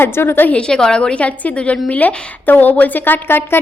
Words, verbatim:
তার জন্য তো হেসে গড়াগড়ি খাচ্ছি দুজন মিলে। তো ও বলছে কাট কাট কাট,